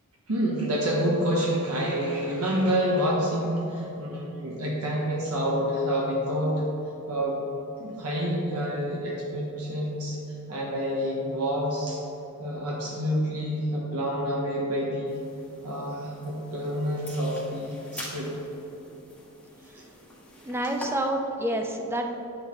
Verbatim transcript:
Hmm, that's a good question. I remember watching um, academies out uh, without uh, high uh, expectations, and I was uh, absolutely uh, blown away by the uh, cleverness of the script. Knives Out, yes, that